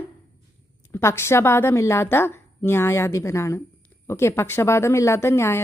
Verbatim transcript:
പക്ഷപാതമില്ലാത്ത ന്യായാധിപനാണ്. Okay, പക്ഷപാതമില്ലാത്ത Nyaya